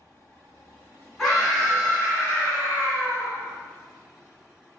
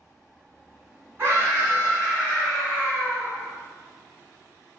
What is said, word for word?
(no speech)